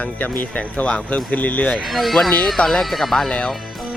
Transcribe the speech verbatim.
จะมีแสงสว่างเพิ่มขึ้นเรื่อยๆวันนี้ตอนแรกจะกลับบ้านแล้ว